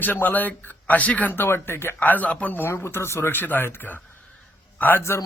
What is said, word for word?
मला एक अशी खंत वाटते की आज आपण भूमिपुत्र सुरक्षित आहेत का? आज जर